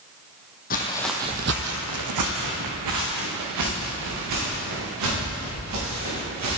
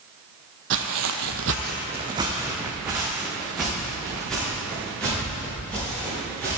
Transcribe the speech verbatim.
(no speech)